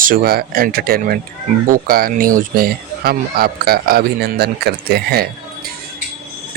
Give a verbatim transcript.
सुबह एंटरटेनमेंट बोका न्यूज़ में हम आपका अभिनंदन करते हैं।